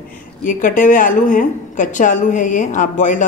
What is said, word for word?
ये कटे हुए आलू हैं, कच्चा आलू है ये, आप बॉइल्ड